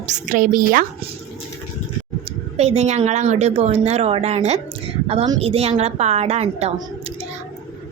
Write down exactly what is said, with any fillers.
Subscribe ചെയ്യുക. അപ്പോൾ ഇത് ഞങ്ങൾ അങ്ങോട്ട് പോകുന്ന റോഡാണ്. അപ്പം ഇത് ഞങ്ങളെ പാടാണ് കേട്ടോ.